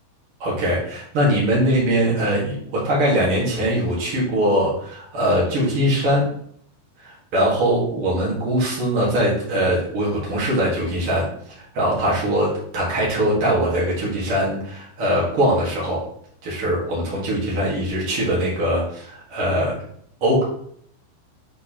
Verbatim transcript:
OK，那你们那边呃，我大概两年前有去过呃旧金山，然后我们公司呢在呃，我有个同事在旧金山，然后他说他开车带我在个旧金山呃逛的时候，就是我们从旧金山一直去的那个呃。Oak